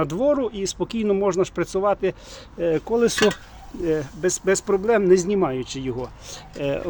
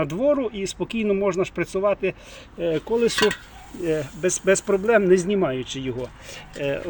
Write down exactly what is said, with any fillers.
двору і спокійно можна шприцювати колесо без, без проблем, не знімаючи його.